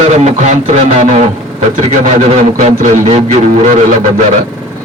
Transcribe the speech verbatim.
ಮುಖಾಂತರ ನಾನು ಪತ್ರಿಕೆ ಮಾಧ್ಯಮದ ಮುಖಾಂತರ ನೇಪ್ಗಿರಿ ಊರವರೆಲ್ಲ ಬಂದಾರ.